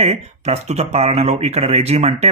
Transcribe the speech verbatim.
ప్రస్తుత పాలనలో ఇక్కడ రెజీమ్ అంటే